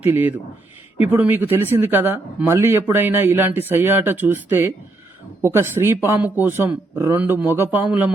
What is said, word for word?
లేదు. ఇప్పుడు మీకు తెలిసింది కదా, మళ్ళీ ఎప్పుడైనా ఇలాంటి సయ్యాట చూస్తే ఒక స్త్రీ పాము కోసం రెండు మొగపాముల